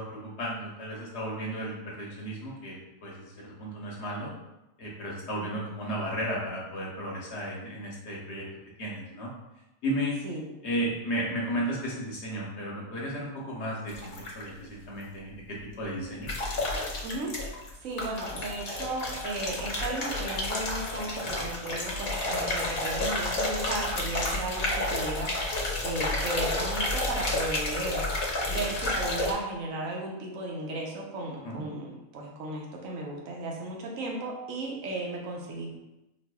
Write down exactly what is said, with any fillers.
preocupando. Tal vez se está volviendo el perfeccionismo, que pues en cierto punto no es malo, eh, pero se está volviendo como una barrera para poder progresar en, en este proyecto que tienes, ¿no? Dime, Sí. eh, me, me comentas que es el diseño, pero ¿me podrías dar un poco más de contexto de específicamente de qué tipo de diseño? Ujú. Sí, bueno, de hecho, eh, esta diseñando unos componentes de esta quería hacer algo que tuviera eh, coherencia para poder ver si podía generar algún tipo de ingreso con, Ujú. con, pues, con esto que me gusta desde hace mucho tiempo y eh, me conseguí